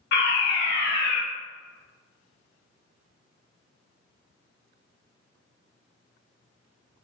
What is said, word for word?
(no speech)